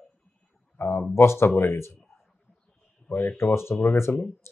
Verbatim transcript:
বস্তা পড়ে গেছিল, একটা বস্তা পড়ে গেছিল।